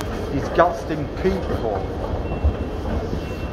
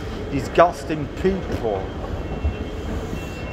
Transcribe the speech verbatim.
He's Gaston Cooper.